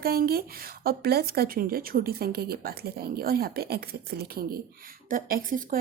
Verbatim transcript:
लगाएंगे और प्लस का चिन्ह जो छोटी संख्या के पास लगाएंगे और यहाँ पे एक्स एक्स लिखेंगे। तो एक्स स्क्वायर